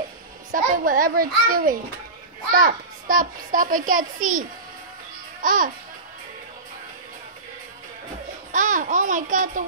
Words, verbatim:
Stop it, whatever it's doing. Stop, stop, stop, I can't see. Ah. Ah, oh my god, the